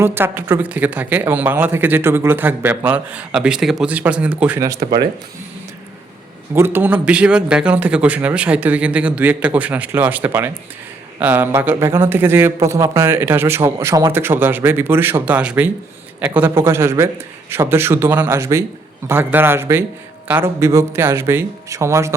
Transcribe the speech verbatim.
চারটা টপিক থেকে থাকে এবং বাংলা থেকে যে টপিকগুলো থাকবে আপনার বিশ থেকে পঁচিশ পার্সেন্ট কিন্তু কোশ্চেন আসতে পারে। গুরুত্বপূর্ণ বেশিরভাগ ব্যাকরণ থেকে কোশ্চেন আসবে, সাহিত্য থেকে কিন্তু দুই একটা কোশ্চেন আসলেও আসতে পারে। ব্যাকরণ থেকে যে প্রথম আপনার এটা আসবে সমার্থক শব্দ আসবে, বিপরীত শব্দ আসবেই, এক কথা প্রকাশ আসবে, শব্দের শুদ্ধ বানান আসবেই, ভাগধারা আসবেই, কারক বিভক্তি আসবেই, সমাস